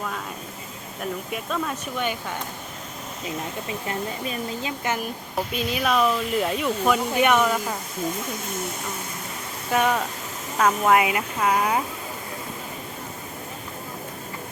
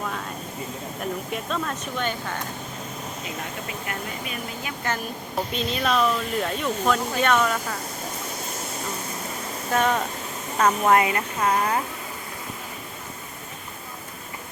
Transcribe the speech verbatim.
วายแต่ลุงเปียกก็มาช่วยค่ะอย่างน้อยก็เป็นการแวะเวียนมาเยี่ยมกันปีนี้เราเหลืออยู่คนเดียวแล้วค่ะก็ตามวัยนะคะ